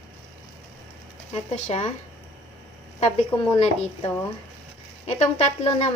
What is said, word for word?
Ito siya. Tabi ko muna dito. Itong tatlo naman,